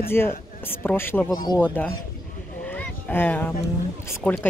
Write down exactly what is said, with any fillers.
с прошлого года. Эм, сколько